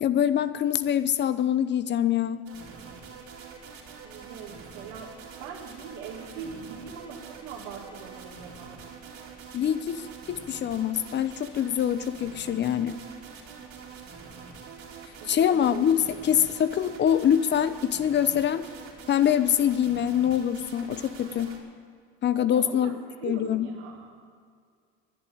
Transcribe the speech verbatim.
Ya böyle ben kırmızı bir elbise aldım onu giyeceğim ya. Giy giy. Hiçbir şey olmaz. Bence çok da güzel olur. Çok yakışır yani. Şey ama bunu kesin sakın o lütfen içini gösteren pembe elbiseyi giyme. Ne olursun. O çok kötü. Kanka dostum olarak söylüyorum.